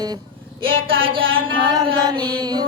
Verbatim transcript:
एका जनार्दनी